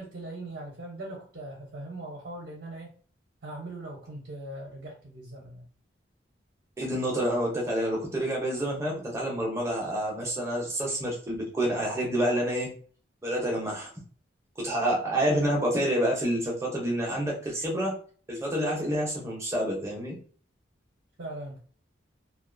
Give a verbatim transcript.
تلاقيني يعني فاهم، ده اللي كنت هفهمه او احاول ان انا ايه هعمله لو كنت رجعت بالزمن يعني. ايه دي النقطة اللي انا قلت لك عليها؟ لو كنت راجع بيا الزمن فاهم كنت اتعلم برمجة، آه، مثلا استثمر في البيتكوين، على الحاجات دي بقى اللي انا ايه بدأت اجمعها. كنت ح- عارف ان انا هبقى فارق بقى في ال- في الفترة دي، ان عندك الخبرة في الفترة دي، عارف ايه اللي هيحصل في المستقبل، فاهمني؟ فعلا.